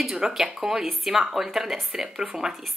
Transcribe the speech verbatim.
Vi giuro che è comodissima, oltre ad essere profumatissima.